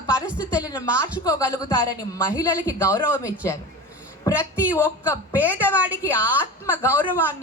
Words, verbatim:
పరిస్థితులను మార్చుకోగలుగుతారని మహిళలకి గౌరవం ఇచ్చారు. ప్రతి ఒక్క పేదవాడికి ఆత్మ గౌరవాన్ని